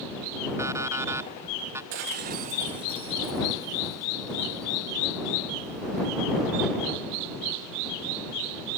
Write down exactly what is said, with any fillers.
(no speech)